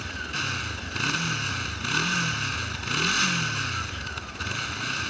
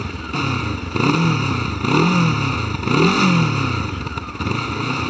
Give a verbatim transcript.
(no speech)